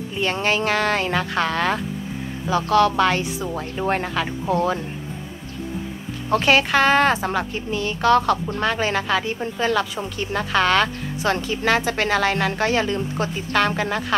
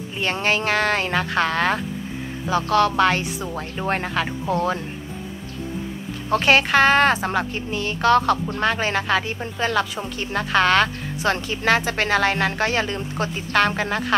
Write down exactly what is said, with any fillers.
เลี้ยงง่ายๆนะคะแล้วก็ใบสวยด้วยนะคะทุกคนโอเคค่ะสำหรับคลิปนี้ก็ขอบคุณมากเลยนะคะที่เพื่อนๆรับชมคลิปนะคะส่วนคลิปหน้าจะเป็นอะไรนั้นก็อย่าลืมกดติดตามกันนะคะ